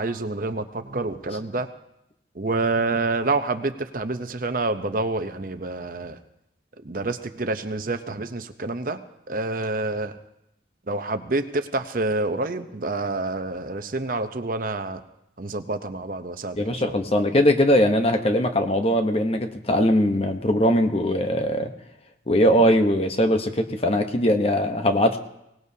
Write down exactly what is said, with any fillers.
عايزه من غير ما تفكر والكلام ده. ولو حبيت تفتح بيزنس، عشان انا بدور يعني ب... درست كتير عشان ازاي افتح بيزنس والكلام ده. أه... لو حبيت تفتح في قريب بقى راسلني على طول، وانا هنظبطها مع بعض يا واساعدك ان باشا شاء الله. خلصانه كده كده يعني. انا هكلمك على موضوع بما انك انت بتتعلم بروجرامنج و واي اي وسايبر سيكيورتي، فانا اكيد يعني هبعت